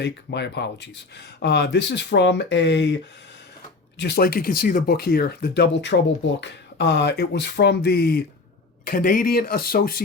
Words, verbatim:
make my apologies. Uh, this is from a, just like you can see the book here, the Double Trouble book. Uh, it was from the Canadian Association